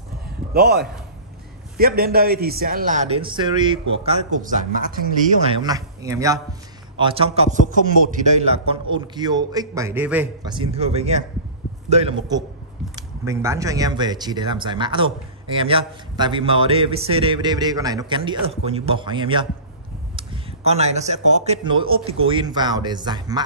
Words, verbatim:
Rồi, tiếp đến đây thì sẽ là đến series của các cục giải mã thanh lý của ngày hôm nay anh em nhá. Ở trong cặp số không một thì đây là con Onkyo X bảy D V. Và xin thưa với anh em, đây là một cục mình bán cho anh em về chỉ để làm giải mã thôi anh em nhá. Tại vì M D với C D với D V D con này nó kén đĩa rồi, coi như bỏ anh em nhá. Con này nó sẽ có kết nối optical in vào để giải mã